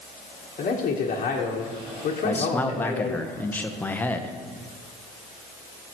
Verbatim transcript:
Eventually to the high road, we're trying I smiled back at her and shook my head.